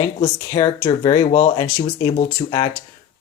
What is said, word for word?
Thankless character very well, and she was able to act